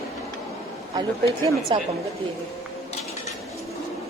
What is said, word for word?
आलू पे थे मैं चाप हम करती है